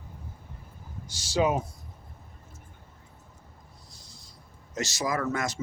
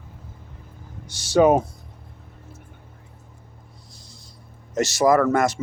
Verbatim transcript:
So, a slaughtered mass